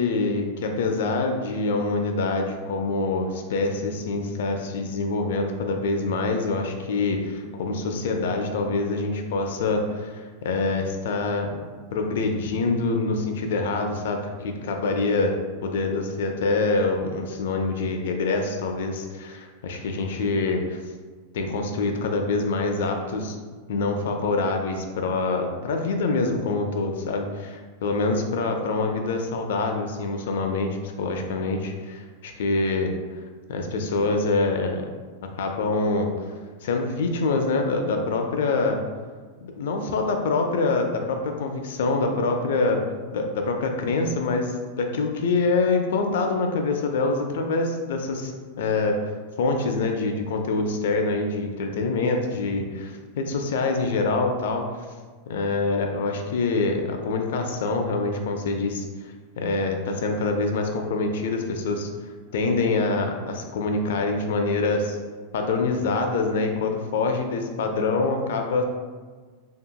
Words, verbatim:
que, que apesar de a humanidade como espécie assim, estar se desenvolvendo cada vez mais, eu acho que como sociedade talvez a gente possa é, estar progredindo no sentido errado, sabe? Porque acabaria podendo ser até um sinônimo de regresso, talvez. Acho que a gente tem construído cada vez mais hábitos não favoráveis para a vida mesmo como um todo, sabe? Pelo menos para uma vida saudável, assim, emocionalmente, psicologicamente. Acho que as pessoas é, acabam sendo vítimas, né, da, da própria, não só da própria, da própria convicção, da própria, da, da própria crença, mas daquilo que é implantado na cabeça delas através dessas é, fontes, né, de, de conteúdo externo, aí, de entretenimento, de redes sociais em geral e tal. É, eu acho que a comunicação, realmente, como você disse, está é, sendo cada vez mais comprometida. As pessoas tendem a, a se comunicarem de maneiras padronizadas, né? E quando fogem desse padrão, acaba